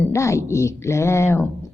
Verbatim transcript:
ได้อีกแล้ว